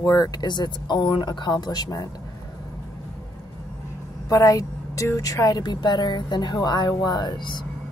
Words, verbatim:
Work is its own accomplishment. But I do try to be better than who I was.